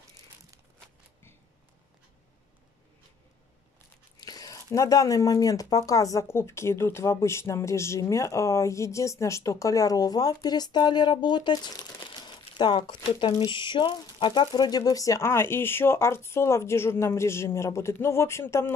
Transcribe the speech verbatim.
На данный момент пока закупки идут в обычном режиме. Единственное, что Кольорова перестали работать. Так, кто там еще? А так вроде бы все. А, и еще Артсола в дежурном режиме работает. Ну, в общем, там